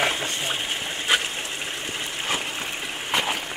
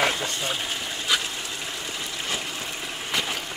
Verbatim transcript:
this time.